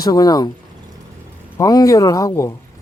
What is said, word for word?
그래서 그냥 관계를 하고